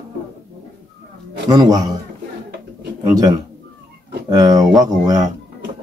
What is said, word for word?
non wa njana eh waka wa